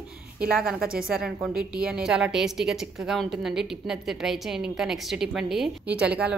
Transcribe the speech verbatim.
ఇలా కనుక చేశారనుకోండి టీ అనేది చాలా టేస్టీగా చిక్కగా ఉంటుందండి. టిప్ నచ్చితే ట్రై చేయండి. ఇంకా నెక్స్ట్ టిప్ అండి, ఈ చలికాలం